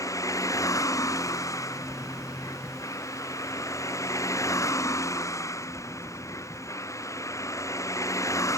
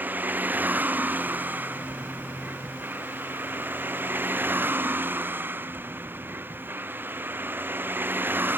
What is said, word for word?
(no speech)